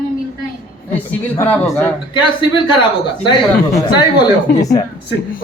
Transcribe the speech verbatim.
मिलता ही नहीं। सिविल खराब होगा क्या? सिविल खराब होगा, सही सही बोले हो।